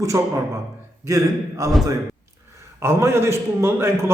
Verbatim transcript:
Bu çok normal. Gelin anlatayım. Almanya'da iş bulmanın en kolay